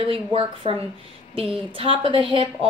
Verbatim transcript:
really work from the top of the hip all